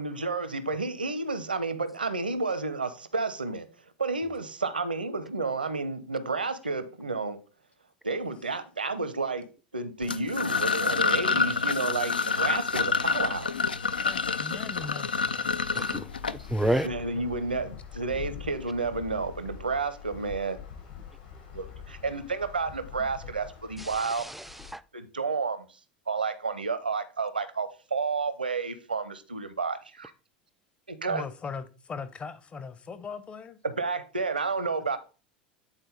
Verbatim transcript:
New Jersey, but he he was. I mean, but I mean, he wasn't a specimen. But he was. I mean, he was. You know, I mean, Nebraska. You know, they were that. That was like the the youth in the eighties. You know, like Nebraska was a powerhouse. Right. And, and you would ne- today's kids will never know, but Nebraska, man. And the thing about Nebraska that's really wild, the dorms are like on the uh, like uh, like a far away from the student body. Oh, for the for the for the football players? Back then, I don't know about